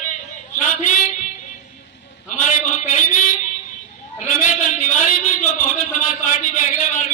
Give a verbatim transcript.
साथ ही हमारे बहुत करीबी रमेश तिवारी जी जो बहुजन समाज पार्टी के अगले बार